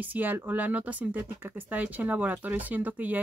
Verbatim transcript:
artificial o la nota sintética que está hecha en laboratorio, siento que ya